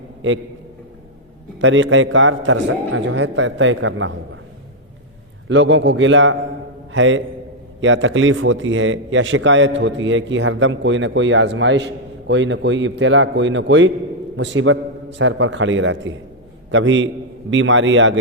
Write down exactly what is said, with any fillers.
एक तरीक़ेकार तर्ज जो है तय करना होगा। लोगों को गिला है या तकलीफ़ होती है या शिकायत होती है कि हरदम कोई न कोई आजमाइश, कोई न कोई इब्तिला, कोई न कोई मुसीबत सर पर खड़ी रहती है। कभी बीमारी आ गई,